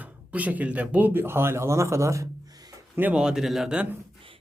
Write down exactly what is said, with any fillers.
bu şekilde bu bir hale alana kadar ne badirelerden